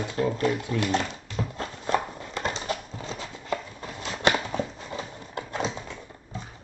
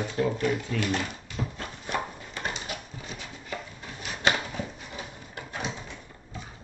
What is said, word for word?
twelve thirteen.